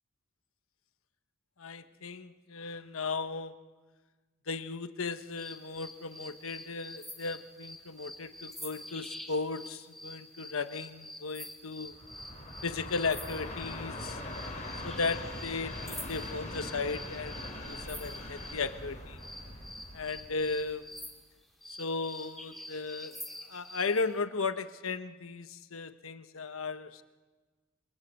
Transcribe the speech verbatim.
I think uh, now the youth is uh, more promoted. Uh, they are being promoted to go into sports, go into running, go into physical activities, so that they leave their phones aside and do some healthy activity. And uh, so the I, I don't know to what extent these uh, things are